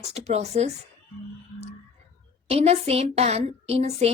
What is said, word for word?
Next process, in the same pan, in the same